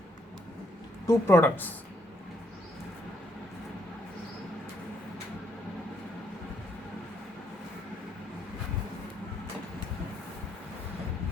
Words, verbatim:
two products.